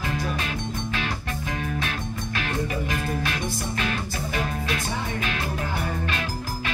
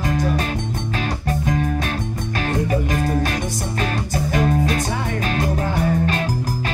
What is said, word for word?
(no speech)